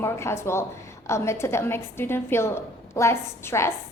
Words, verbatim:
Mark as well, a method that makes students feel less stressed